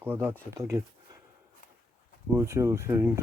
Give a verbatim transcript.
вкладатися так, як вийшло. Він